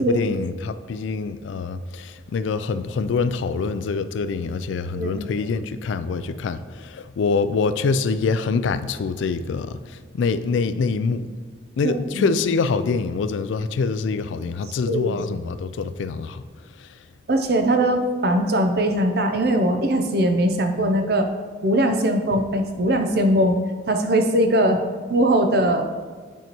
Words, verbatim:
这部电影它毕竟呃那个很很多人讨论这个这个电影，而且很多人推荐去看，我也去看。我我确实也很感触这个那那那一幕，那个确实是一个好电影，我只能说它确实是一个好电影，它制作啊什么都做得非常的好。而且它的反转非常大，因为我一开始也没想过那个无量先锋，哎，无量先锋，他是会是一个幕后的